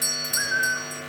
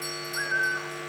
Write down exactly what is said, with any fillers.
(no speech)